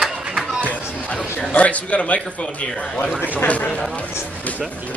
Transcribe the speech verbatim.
All right, so we got a microphone here. What's that?